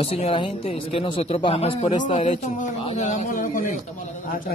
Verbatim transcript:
Señora gente, es que nosotros bajamos por esta derecha.